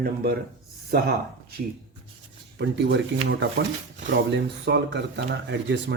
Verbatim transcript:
number सहा ची पण ती वर्किंग नोट आपण प्रॉब्लेम सॉल्व करताना ॲडजस्टमेंट